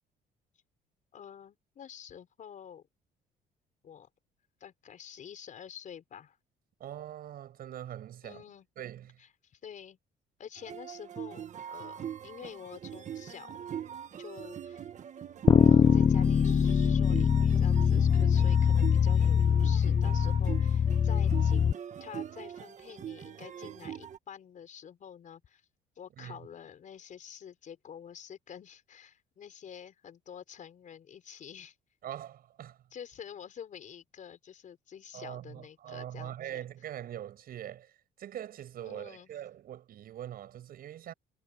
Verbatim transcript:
呃，那时候我大概十一、十二岁吧。哦，真的很小。嗯，对。对，而且那时候呃，因为我从小就呃在家里说英语这样子，可所以可能比较有优势。到时候在进他在分配你应该进哪一班的时候呢，我考嗯。了那些试，结果我是跟那些很多成人一起，哦。就是我是唯一一个就是最小哦的那个这哦，哎，样子。这个很有趣耶。这个其实我有一嗯个我疑问哦，就是因为像